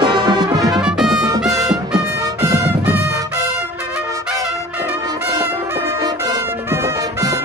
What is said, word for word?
(no speech)